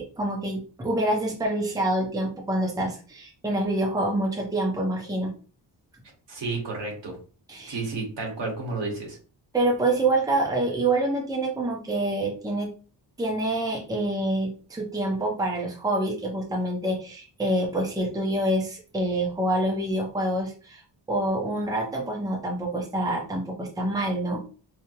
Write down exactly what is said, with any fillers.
como que hubieras desperdiciado el tiempo cuando estás en los videojuegos mucho tiempo, imagino. Sí, correcto. Sí, sí, tal cual como lo dices. Pero pues igual, ca- eh, igual uno tiene como que tiene, tiene eh, su tiempo para los hobbies, que justamente eh, pues si el tuyo es eh, jugar los videojuegos o un rato, pues no, tampoco está, tampoco está mal, ¿no?